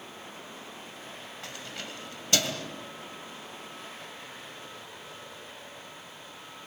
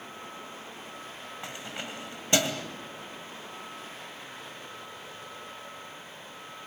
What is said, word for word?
(no speech)